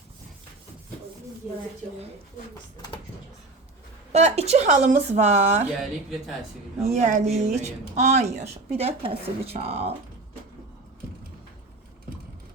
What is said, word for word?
İki halımız var. Yiyəlik və təsirli hal. Yiyəlik. Hayır. Bir də təsirli hal.